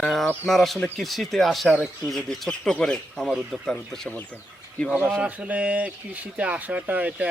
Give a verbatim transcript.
আপনার আসলে কৃষিতে আসার একটু যদি ছোট্ট করে আমার উদ্যোক্তার উদ্দেশ্যে বলতেন কিভাবে আসলে কৃষিতে আসাটা এটা